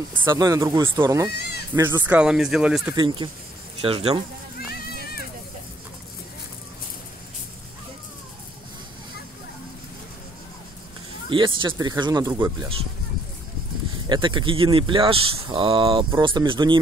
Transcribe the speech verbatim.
С одной на другую сторону. Между скалами сделали ступеньки. Сейчас ждем. И я сейчас перехожу на другой пляж. Это как единый пляж, просто между ними